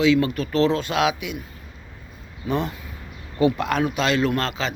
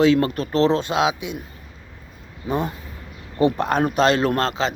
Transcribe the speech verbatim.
ay magtuturo sa atin, no? Kung paano tayo lumakad.